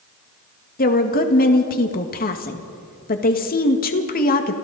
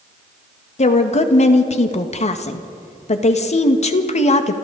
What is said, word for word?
There were a good many people passing, but they seemed too preoccupied